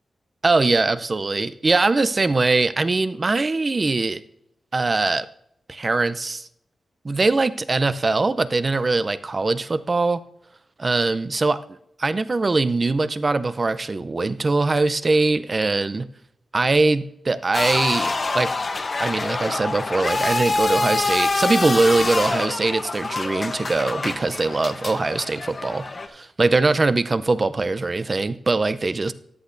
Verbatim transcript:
Oh yeah, absolutely. Yeah, I'm the same way. I mean, my uh parents they liked N F L, but they didn't really like college football. Um, so I, I never really knew much about it before I actually went to Ohio State, and I the, I like I mean, like I said before, like I didn't go to Ohio State. Some people literally go to Ohio State. It's their dream to go because they love Ohio State football. Like they're not trying to become football players or anything, but like they just